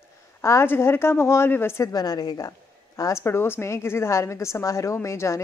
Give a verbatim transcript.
आज घर का माहौल व्यवस्थित बना रहेगा। आस पड़ोस में किसी धार्मिक समारोह में जाने